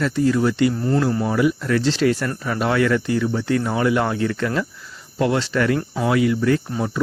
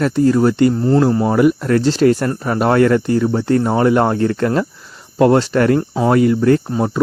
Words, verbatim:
ரெண்டாயிரத்தி இருபத்தி மூணு மாடல், ரெஜிஸ்ட்ரேஷன் ரெண்டாயிரத்தி இருபத்தி நாலில் ஆகியிருக்கங்க. பவர் ஸ்டேரிங், ஆயில் பிரேக் மற்றும்